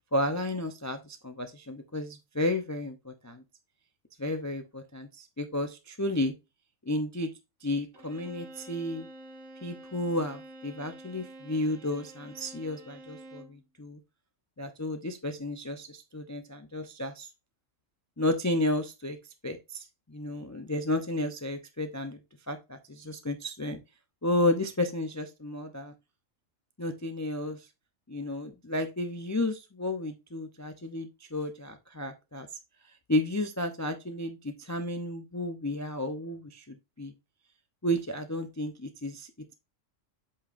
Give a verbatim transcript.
for allowing us to have this conversation because it's very, very important. It's very, very important because truly, indeed, the community people have they've actually viewed us and see us by just what we do. That oh, this person is just a student and just just nothing else to expect. You know, there's nothing else to expect than the fact that it's just going to say, oh, this person is just a mother, nothing else. You know, like they've used what we do to actually judge our characters. They've used that to actually determine who we are or who we should be, which I don't think it is. It